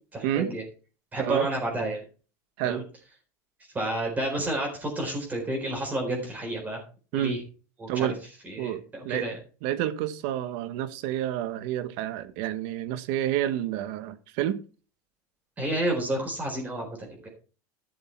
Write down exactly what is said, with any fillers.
فاهمك إمم. يعني، باحب أقرا آه. لها بعدها يعني، حلو. فاهم؟ فده مثلًا قعدت فترة أشوف تايتانيك إيه اللي حصل بقى بجد في الحقيقة بقى، إمم. وليه طب ومش وال عارف و إيه وكده لا يعني. لقيت القصة نفس هي هي الح يعني نفس هي هي ال الفيلم؟ هي، هي بالضبط، قصة حزينة أوي عامةً يعني بجد.